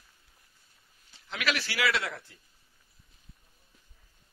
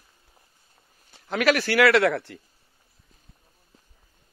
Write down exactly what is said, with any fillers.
আমি খালি সিনারিটা দেখাচ্ছি।